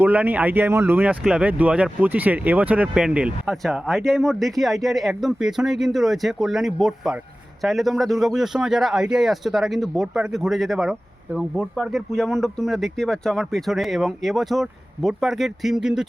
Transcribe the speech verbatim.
Kalyani ITI মোড় Luminous ক্লাবে দু হাজার পঁচিশের এবছরের প্যান্ডেল। আচ্ছা, আইটিআই মোড় দেখি আইটিআইয়ের একদম পেছনেই কিন্তু রয়েছে কল্যাণী বোট পার্ক। চাইলে তোমরা দুর্গাপুজোর সময় যারা আইটিআই আসছো তারা কিন্তু বোট পার্কে ঘুরে যেতে পারো। এবং বোট পার্কের পূজা মণ্ডপ তোমরা দেখতেই পাচ্ছ আমার পেছনে। এবং এবছর বোট পার্কের থিম কিন্তু